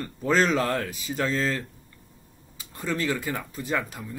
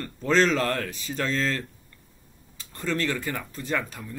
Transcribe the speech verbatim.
월요일날 시장의 흐름이 그렇게 나쁘지 않다면요,